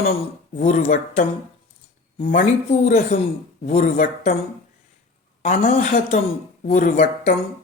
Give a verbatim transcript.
ஒரு வட்டம், மணிப்பூரகம் ஒரு வட்டம், அநாகதம் ஒரு வட்டம்.